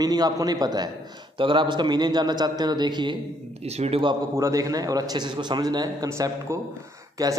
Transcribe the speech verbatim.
Meaning आपको नहीं पता है। तो अगर आप उसका मीनिंग जानना चाहते हैं तो देखिए, इस वीडियो को आपको पूरा देखना है और अच्छे से इसको समझना है, कंसेप्ट को कैसे